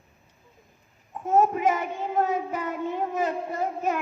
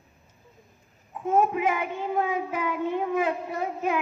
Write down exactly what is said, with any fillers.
खूप रडी मर्दानी होतो.